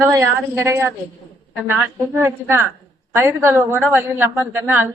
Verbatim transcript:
யாரும் கிடையாது. நான் செஞ்சு வச்சுதான் பயிர்களும் கூட வழி இல்லாம இருக்கேன்னா